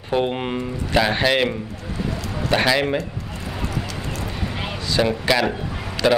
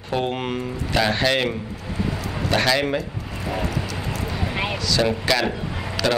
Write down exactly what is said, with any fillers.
phum tà hem tà hem ấy sang cạnh